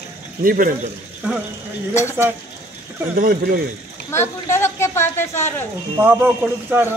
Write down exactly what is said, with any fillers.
నీ పేరు ఎంత? ఎంతమంది పిల్లలు? మాకు ఉండేది ఒకే పాపే సార్. పాప కొడుకు సార్.